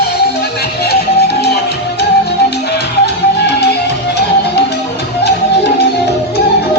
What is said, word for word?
(no speech)